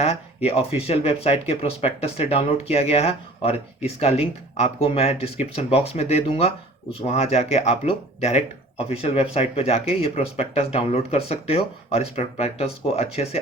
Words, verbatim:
है ये official website के प्रोस्पेक्टस से डाउनलोड किया गया है और इसका लिंक आपको मैं डिस्क्रिप्शन बॉक्स में दे दूंगा। उस वहाँ जाके आप लोग डायरेक्ट ऑफिशियल वेबसाइट पे जाके ये प्रोस्पेक्टस डाउनलोड कर सकते हो और इस प्रोस्पेक्टस को अच्छे से